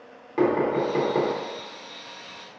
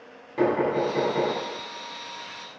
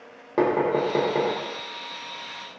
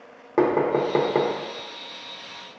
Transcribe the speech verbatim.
(no speech)